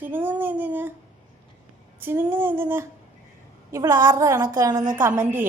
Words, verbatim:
ചിനുങ്ങുന്ന എന്തിനാ ചിനുങ്ങുന്ന എന്തിനാ ഇവൾ ആരുടെ കണക്കാണെന്ന് കമൻറ്റ് ചെയ്യും.